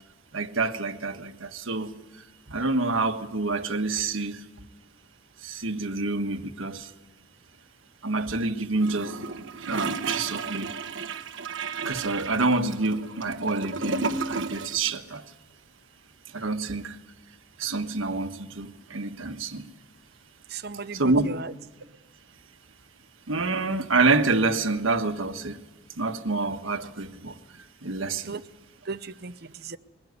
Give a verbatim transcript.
like that, like that, like that. So I don't know how people will actually see see the real me because I'm actually giving just um, piece of me because I, I don't want to give my all again and get it shattered. I don't think it's something I want to do anytime soon. Somebody So broke your heart. mm, I learned a lesson. That's what I'll say. Not more of heartbreak, but a lesson. Don't don't you think you deserve?